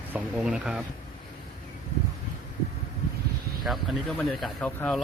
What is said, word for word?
สององค์นะครับครับอันนี้ก็บรรยากาศคร่าวๆ